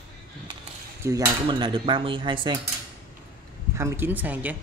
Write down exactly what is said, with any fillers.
Chiều dài của mình là được ba mươi hai xăng-ti-mét, hai mươi chín xăng-ti-mét chứ.